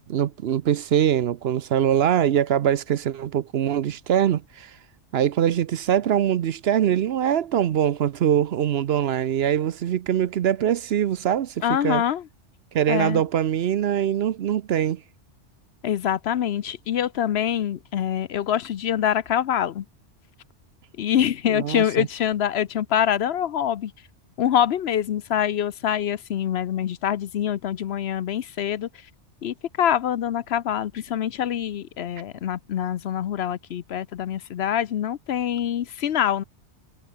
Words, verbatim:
no, no P C, no, no celular e acabar esquecendo um pouco o mundo externo. Aí quando a gente sai para o mundo externo, ele não é tão bom quanto o, o mundo online. E aí você fica meio que depressivo, sabe? Você fica Aham, querendo a é, dopamina e não, não tem. exatamente. E eu também, é, eu gosto de andar a cavalo. E eu tinha, eu Nossa. tinha, anda- eu tinha parado, era um hobby, um hobby mesmo. Saí, eu saía assim, mais ou menos de tardezinha, ou então de manhã bem cedo, e ficava andando a cavalo, principalmente ali é, na, na zona rural aqui perto da minha cidade, não tem sinal.